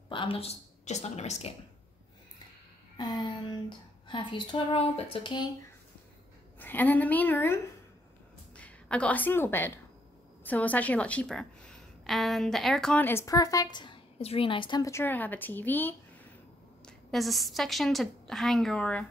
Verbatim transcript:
but I'm not just, just not gonna risk it. And half-used toilet roll, but it's okay. And then the main room, I got a single bed, so it was actually a lot cheaper. And the aircon is perfect. It's really nice temperature. I have a T V. There's a section to hang your